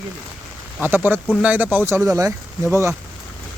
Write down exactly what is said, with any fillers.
आता परत पुन्हा एकदा पाऊस चालू झाला आहे. हे बघा